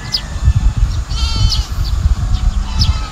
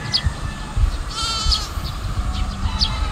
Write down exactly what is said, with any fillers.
(no speech)